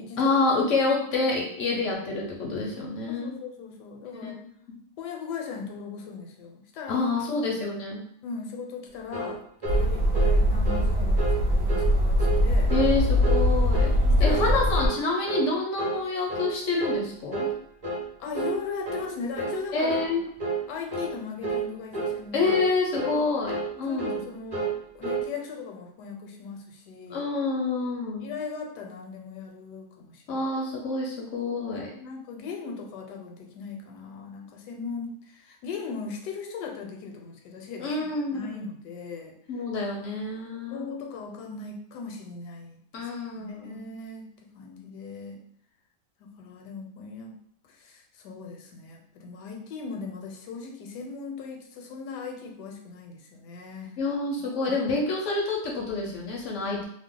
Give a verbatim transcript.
ああ、請け負って家でやってるってことですよね。そうそうそうそう。だから、へえ。翻訳会社に登録するんですよ。したら、ああ、そうですよね。うん、仕事来たら、これ、これ何時間何時間ありますかっつって、えー、すごい。え、したら、花さん、ちなみにどんな翻訳してるんですか？あ、いろいろやってますね。だから一応だから、えー、アイティー とマーケティングが一応専門で、えー、すごい。うそれこそそん。の、ね、契約書とかも翻訳しますうし、ん。依頼があったら何でもやるかもしれない。ああ、すごい、すごい。なんかゲームとかは多分できないかな。なんか専門、ゲームをしてる人だったらできると思うんですけど、私はうゲームないん。ので、そうだよね。用語とかわかんないかもしれないでうすん。ね。って感じで。だからでも翻訳、そうですね。やっぱでも アイティー もでも私正直専門と言いつつそんな アイティー 詳しくないんですよね。いやー、すごい。でも勉強されたってことですよね。その アイティー